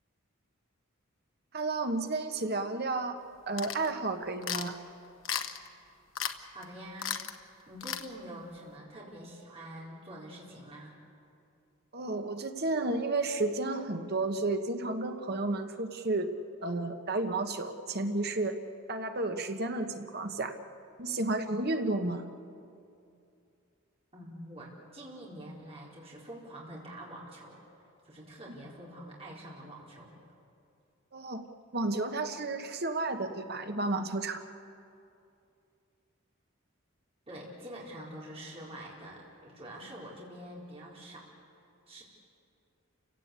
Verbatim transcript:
Hello，我们今天一起聊一聊呃爱好，可以吗？好的呀，你最近有什么特别喜欢做的事情吗？哦，我最近因为时间很多，所以经常跟朋友们出去呃打羽毛球，前提是大家都有时间的情况下。你喜欢什么运动吗？嗯，我近一年来就是疯狂的打网球，就是特别疯狂的爱上了网球。哦，网球它是室外的，对吧？一般网球场。对，基本上都是室外的，主要是我这边比较少，